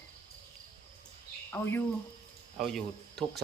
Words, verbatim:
เอาอยู่เอาอยู่ทุก